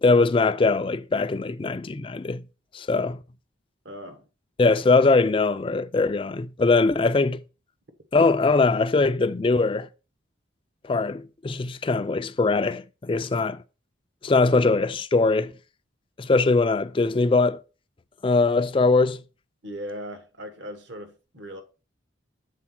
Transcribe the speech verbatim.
that was mapped out like back in like nineteen ninety. So uh, yeah, so that was already known where they were going. But then I think I don't I don't know. I feel like the newer part is just kind of like sporadic. Like it's not it's not as much of like a story, especially when uh, Disney bought uh, Star Wars. Yeah, I, I sort of realized